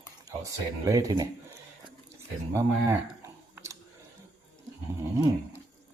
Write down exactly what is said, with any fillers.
เอาเส้นเลยทีนี้เส้นมากๆอืม